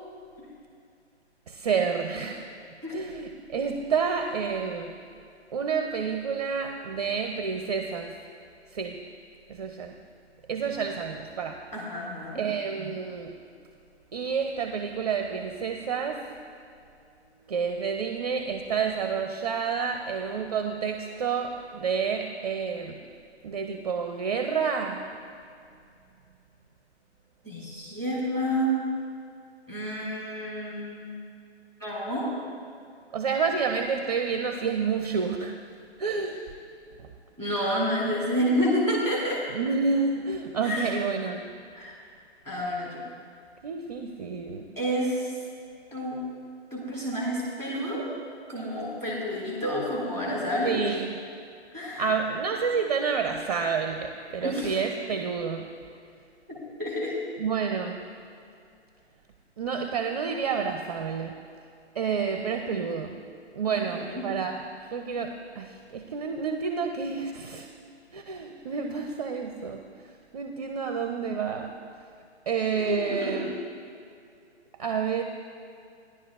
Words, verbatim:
Ser. Está eh, una película de princesas. Sí, eso ya, eso ya lo sabemos, pará. Eh, y esta película de princesas, que es de Disney, está desarrollada en un contexto de, eh, de tipo guerra. ¿De guerra? Mm, no. O sea, básicamente estoy viendo si es Mushu. No, no es ese. Ok, bueno. A ver. Qué difícil. ¿Es tu, tu personaje es peludo? Como peludito, como abrazable. Sí. Ah, no sé si tan abrazable, pero sí es peludo. Bueno. No, pero no diría abrazable. Eh, pero es peludo. Bueno, para. Yo quiero. Es que no, no entiendo qué es. Me pasa eso. No entiendo a dónde va. Eh, a ver.